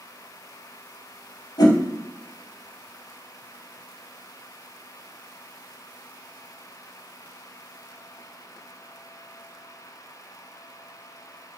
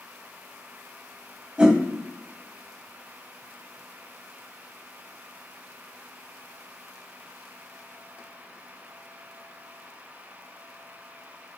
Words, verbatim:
(no speech)